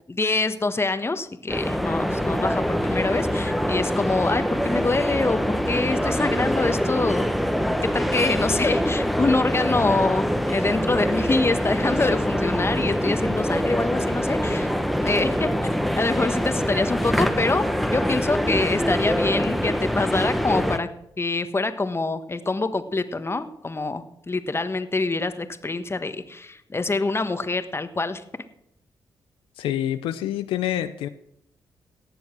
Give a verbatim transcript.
diez, doce años y que nos, nos baja por primera vez y es como, ay, ¿por qué me duele? ¿O por qué estoy sangrando esto? ¿Qué tal que, no sé, un órgano dentro de mí está dejando de funcionar y estoy haciendo sangre o algo así, no sé? Eh, a lo mejor sí te asustarías un poco, pero yo pienso que estaría bien que te pasara como para que fuera como el combo completo, ¿no? Como literalmente vivieras la experiencia de, de ser una mujer tal cual. Sí, pues sí, tiene, tiene